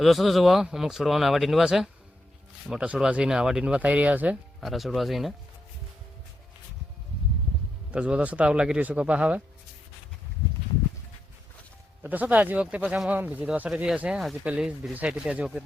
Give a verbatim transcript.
દોસ્તો તો જુઓ અમુક છોડવાના આવા ડીંડવા છે, મોટા છોડવા થઈને આવા ડીંડવા થઈ રહ્યા છે, આરા છોડવા થઈને. તો જુઓ દોસ્તો આવું લાગી રહ્યું છે કપા હવે. તો દોસ્તો હજી વખતે પછી આમાં બીજી દવા સારી રહ્યા છે, હજી પેલી બીજી સાઈડ હજી વખતે